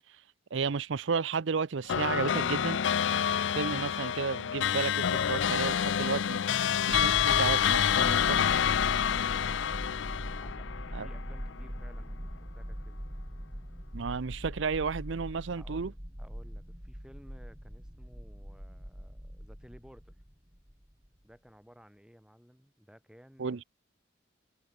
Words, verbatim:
هي مش مشهورة لحد دلوقتي بس هي عجبتك جدا. فيلم مثلا كده تجيب بالك انت اتفرجت عليه لحد دلوقتي مش نسيت عادي مش مش- في افلام كتير فعلا شفتها كانت كده. ما- مش فاكر اي واحد منهم مثلا هقول تقوله. هقول لك في فيلم كان اسمه ذا تيليبورتر. ده كان عبارة عن ايه يا معلم؟ ده كان قول.